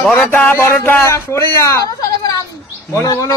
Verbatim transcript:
বড়টা বড়টা সরে যা বলো বলো